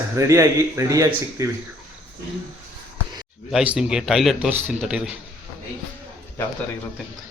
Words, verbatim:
ರೆಡಿಯಾಗಿ ರೆಡಿಯಾಗಿ ಸಿಗ್ತೀವಿ ಗಾಯ್ಸ್. ನಿಮಗೆ ಟಾಯ್ಲೆಟ್ ತೋರಿಸ್ತೀನಿ ತಡೀರಿ ಯಾವ ಥರ ಇರುತ್ತೆ ಅಂತ.